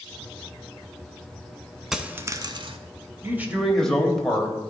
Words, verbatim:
Each doing his own part,